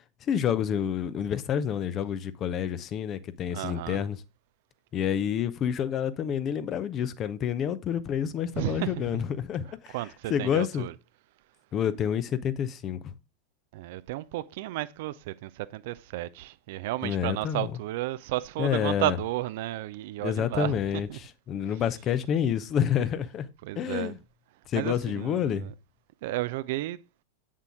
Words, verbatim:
Esses jogos uh, universitários não, né? Jogos de colégio, assim, né? Que tem esses Aham. internos. E aí eu fui jogar lá também. Nem lembrava disso, cara. Não tenho nem altura pra isso, mas tava lá jogando. Quanto que você Você tem de gosta? altura? Pô, eu tenho um e setenta e cinco. É, eu tenho um pouquinho a mais que você, tenho setenta e sete. E sete. E realmente, pra É, tá nossa bom. altura, só se for É, levantador, né? E, e olhe lá. exatamente. No basquete nem isso. Pois é. Você Mas gosta de assim, vôlei? é, eu joguei.